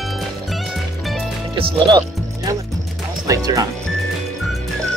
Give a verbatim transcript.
It's lit up. Damn it. All lights are on.